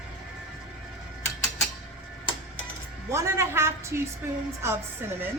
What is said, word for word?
one and a half teaspoons of cinnamon,